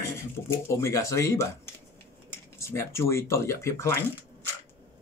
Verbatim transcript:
bộ omega C bà mẹ chui tỏ dập hiệp khánh